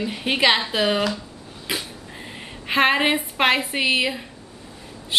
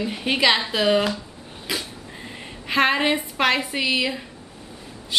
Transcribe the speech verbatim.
He got the hot and spicy